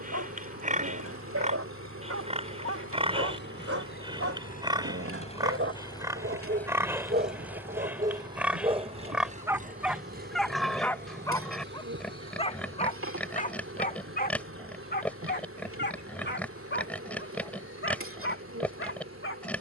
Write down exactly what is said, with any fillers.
(no speech)